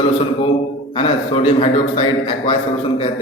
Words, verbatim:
Solution को है ना सोडियम हाइड्रोक्साइड एक्वायस सोल्यूशन कहते हैं।